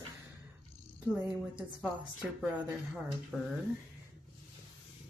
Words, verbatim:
playing with its foster brother Harper.